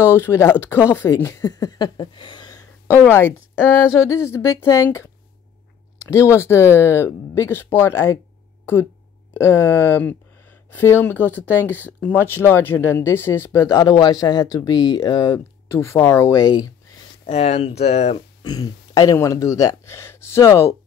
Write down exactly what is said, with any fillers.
goes without coughing. Alright, uh, so this is the big tank. This was the biggest part I could um, film, because the tank is much larger than this is, but otherwise I had to be uh, too far away, and uh, I didn't want to do that. So